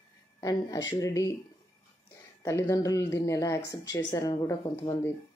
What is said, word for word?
and assurity తల్లిదండ్రులు దీన్ని ఎలా యాక్సెప్ట్ చేశారని కూడా కొంతమంది